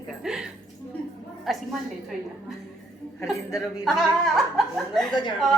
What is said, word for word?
ਅਸੀਂ ਮੰਨੇ ਚੋਈ ਹਰਜਿੰਦਰ ਵੀਰ ਜੀ ਉਹਨਾਂ ਦਾ ਜਾਣ